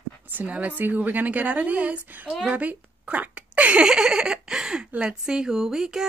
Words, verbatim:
So now let's see who we're gonna get out of these. Rabbit, crack. Let's see who we get.